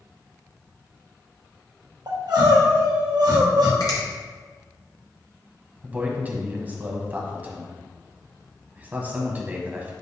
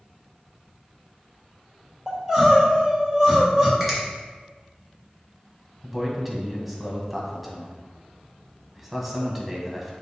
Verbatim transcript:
A boy continued in a slow, thoughtful tone. "I saw someone today that I